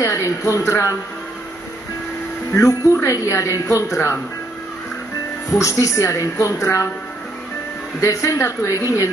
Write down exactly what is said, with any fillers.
kontra, lukurreriaren kontra, justiziaren kontra, defendatu eginen